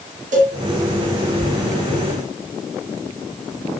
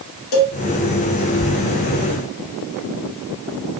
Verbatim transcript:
(no speech)